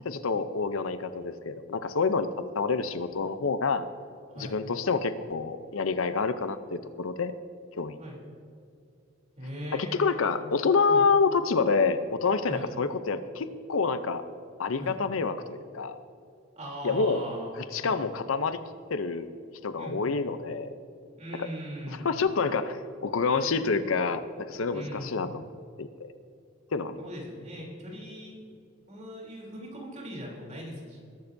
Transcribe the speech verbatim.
ちょっと大行な言い方ですけれど、なんかそういうのに携われる仕事の方が自分としても結構やりがいがあるかなっていうところで教員。あ結局なんか大人の立場で大人の人になんかそういうことやると結構なんかありがた迷惑というか、いやもう価値観も固まりきってる人が多いので、なんかそれはちょっとなんかおこがましいというか、なんかそういうの難しいなと思っていて、っていうのはあります。そうですよね。距離、そういう踏み込む距離じゃもうないですし。